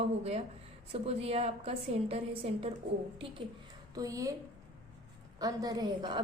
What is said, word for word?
हो गया। सपोज ये आपका सेंटर है, सेंटर ओ, ठीक है, तो ये अंदर रहेगा।